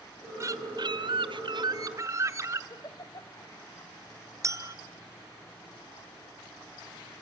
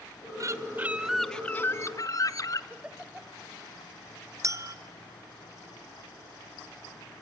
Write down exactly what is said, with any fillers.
(no speech)